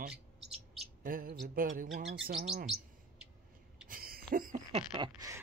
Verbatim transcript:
Everybody wants some.